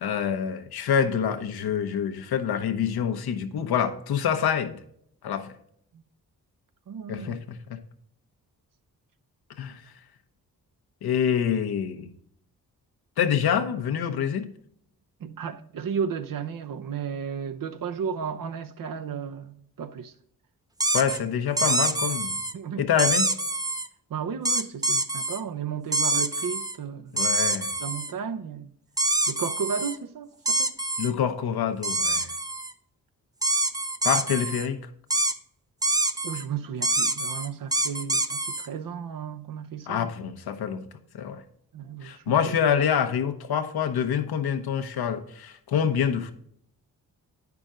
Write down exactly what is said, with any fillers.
Euh, je fais de la, je, je, je fais de la révision aussi. Du coup, voilà, tout ça, ça aide à la fin. Et t'es déjà venu au Brésil? À Rio de Janeiro, mais deux, trois jours en, en escale, euh, pas plus. Ouais, c'est déjà pas mal comme. Et t'as aimé? Bah oui, oui, oui, c'est c'est sympa. On est monté voir le Christ, euh, Ouais, la montagne. Le Corcovado, c'est ça, ça s'appelle? le Corcovado, ouais. Par téléphérique. Oh, je me souviens plus. Mais vraiment, ça fait, ça fait treize ans hein, qu'on a fait ça. Ah bon, ça fait longtemps, c'est vrai. Euh, je Moi, je suis crois. allé à Rio trois fois. Devine combien de temps je suis allé? Combien de fois?